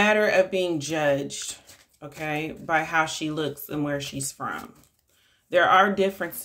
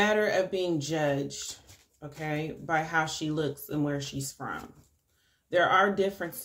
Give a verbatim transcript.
Matter of being judged, okay, by how she looks and where she's from. There are differences.